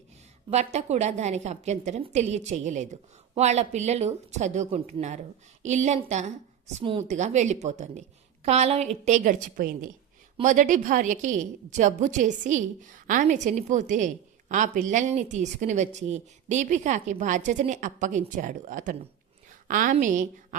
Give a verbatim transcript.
భర్త కూడా దానికి అభ్యంతరం తెలియచేయలేదు. వాళ్ళ పిల్లలు చదువుకుంటున్నారు. ఇల్లంతా స్మూత్గా వెళ్ళిపోతుంది. కాలం ఇట్టే గడిచిపోయింది. మొదటి భార్యకి జబ్బు చేసి ఆమె చనిపోతే ఆ పిల్లల్ని తీసుకుని వచ్చి దీపికాకి బాధ్యతని అప్పగించాడు అతను. ఆమె